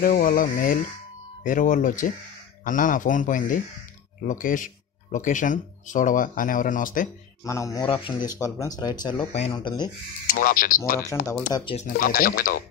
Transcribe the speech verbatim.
వాళ్ళ మెయిల్ వేరే వాళ్ళు వచ్చి అన్న నా ఫోన్ పోయింది, లొకేషన్ లొకేషన్ చూడవా అని ఎవరైనా వస్తే మనం మోర్ ఆప్షన్ తీసుకోవాలి ఫ్రెండ్స్. రైట్ సైడ్లో పైన ఉంటుంది మోర్ ఆప్షన్, డబుల్ ట్యాప్ చేసినట్లయితే